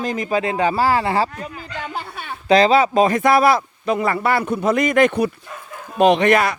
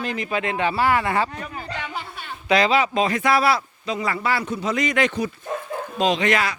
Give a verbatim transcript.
ไม่มีประเด็นดราม่านะครับแต่ว่าบอกให้ทราบว่าตรงหลังบ้านคุณพอลลี่ได้ขุดบ่อขยะ